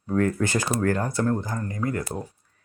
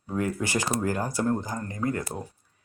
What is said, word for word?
वि विशेष करून विरारचं मी उदाहरण नेहमी देतो